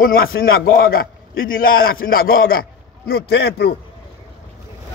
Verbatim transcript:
numa sinagoga, e de lá na sinagoga, no templo,